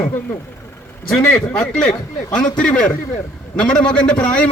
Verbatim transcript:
ജുനൈദ്, അക്ലേഖ്, അനൊത്തിരി പേർ നമ്മുടെ മകന്റെ പ്രായം